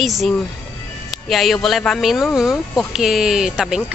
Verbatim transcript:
E aí eu vou levar menos um, porque tá bem caro.